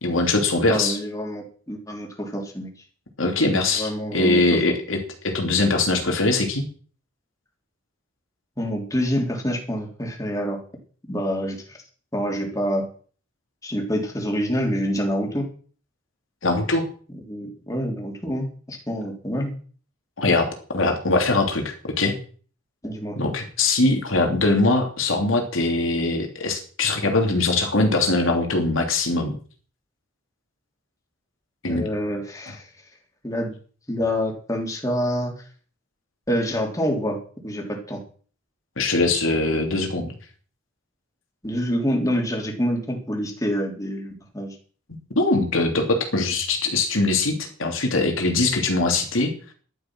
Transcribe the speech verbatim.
Il one-shot son Non, il est perse. vraiment, vraiment trop fort ce mec. Ok, merci. Vraiment, vraiment trop fort. Et, et, et ton deuxième personnage préféré, c'est qui? Mon deuxième personnage préféré, alors, bah, je, alors, je vais pas, je vais pas être très original, mais je vais dire Naruto. Naruto? Euh, ouais, Naruto, hein. Franchement, euh, pas mal. Regarde, regarde, on va faire un truc, ok? Dis-moi. Donc, si, regarde, donne-moi, sors-moi tes. Est-ce que tu serais capable de me sortir combien de personnages Naruto au maximum? Une. Euh, là, là, comme ça, euh, j'ai un temps ou pas? Ou j'ai pas de temps? Je te laisse euh, deux secondes. Deux secondes. Non, mais j'ai j'ai combien de temps pour lister euh, des personnages? Non, t'as t'as pas de- juste si tu me les cites, et ensuite, avec les dix que tu m'auras cités,